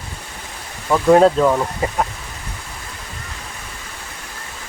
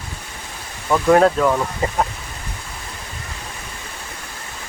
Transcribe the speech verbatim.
Huwag gawin na, John.